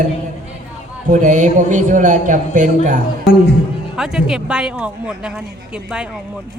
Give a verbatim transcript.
ผู้ใดบ่มีธุระจำเป็นกะเขาจะเก็บใบออกหมดนะคะเนี่ยเก็บใบออกหมด